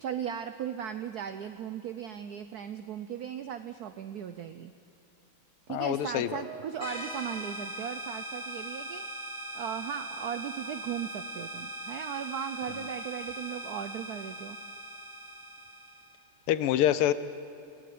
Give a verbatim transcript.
चल यार पूरी फैमिली जा रही है, घूम के भी आएंगे, फ्रेंड्स घूम के भी आएंगे, साथ में शॉपिंग भी हो जाएगी। ठीक हाँ है, वो तो साथ सही साथ बात है। कुछ और भी सामान ले सकते हो, और साथ साथ ये भी है कि अ, हाँ और भी चीज़ें घूम सकते हो तुम, है, और वहाँ घर पे बैठे बैठे तुम लोग ऑर्डर कर देते हो। एक मुझे ऐसा